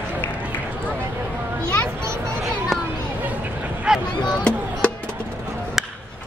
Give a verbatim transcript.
Yes, this is an